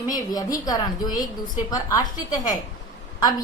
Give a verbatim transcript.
में व्यधिकरण जो एक दूसरे पर आश्रित है। अब